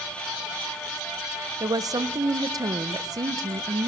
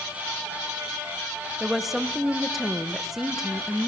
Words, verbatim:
There was something in the tone that seemed to